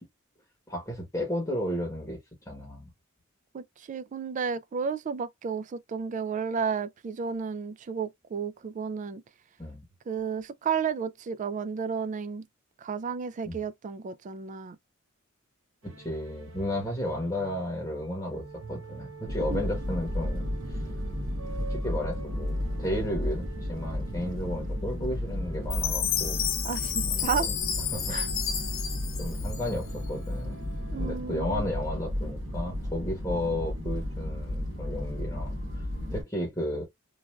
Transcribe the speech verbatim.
밖에서 깨고 들어오려는 게 있었잖아. 그치. 근데 그럴 수밖에 없었던 게 원래 비전은 죽었고 그거는 응, 그 스칼렛 워치가 만들어낸 가상의 응. 세계였던 거잖아. 그치. 누나 사실 완다를 응원하고 있었거든. 솔직히 어벤져스는 좀, 솔직히 말해서 뭐, 제이를 위해서 좋지만, 개인적으로 좀 꼴 보기 싫은 게 많아갖고, 아, 진짜? 좀 상관이 없었거든. 근데 또 음, 영화는 영화다 보니까, 거기서 보여준 그런 연기랑, 특히 그